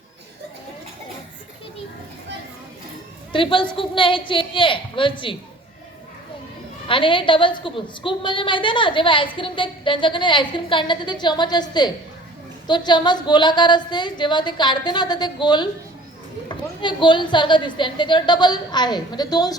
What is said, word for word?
Triple scoop नाही, हे cherry आहे वरची आणि हे डबल स्कूप. स्कूप म्हणजे माहिती आहे ना, जेव्हा आईस्क्रीम ते त्यांच्याकडे आईस्क्रीम काढण्याचे ते चमच असते, तो चमच गोलाकार असते, जेव्हा ते काढते ना तर ते गोल गोल सारखं दिसते आणि त्याच्यावर डबल आहे म्हणजे दोन